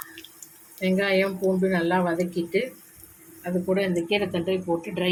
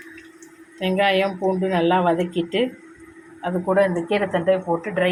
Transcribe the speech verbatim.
வெங்காயம் பூண்டு நல்லா வதக்கிட்டு அது கூட இந்த கீரைத்தண்டை போட்டு ட்ரை